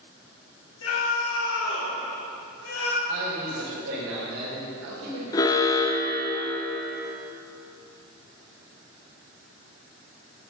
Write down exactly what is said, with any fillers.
I need such a thing now and then. How can you...